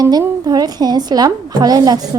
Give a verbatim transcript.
দিন ধরে খেয়েছিলাম, ভালোই লাগছে।